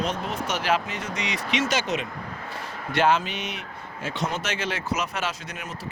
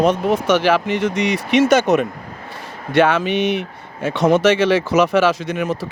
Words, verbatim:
সমাজ ব্যবস্থা যে আপনি যদি চিন্তা করেন যে আমি ক্ষমতায় গেলে খোলাফের আশি দিনের মতো